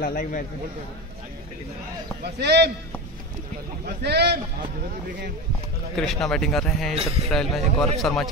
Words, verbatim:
अलग मैच में वसीम वसीम कृष्णा बैटिंग कर रहे हैं इधर ट्रायल में गौरव शर्मा